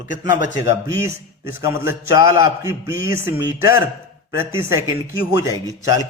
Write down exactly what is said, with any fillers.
तो कितना बचेगा बीस। तो इसका मतलब चाल आपकी बीस मीटर प्रति सेकंड की हो जाएगी। चाल